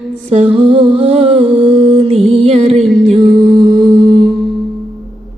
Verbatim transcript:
സഹോ നീ അറിഞ്ഞോ?